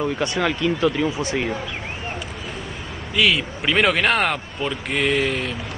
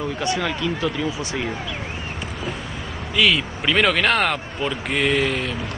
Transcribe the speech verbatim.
Ubicación al quinto triunfo seguido. Y primero que nada porque